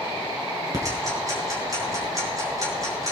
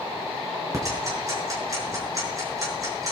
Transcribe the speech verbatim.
(no speech)